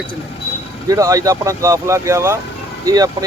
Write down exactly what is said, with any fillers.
ਜਿਹੜਾ ਅੱਜ ਦਾ ਆਪਣਾ ਕਾਫਲਾ ਗਿਆ ਵਾ ਇਹ ਆਪਣੇ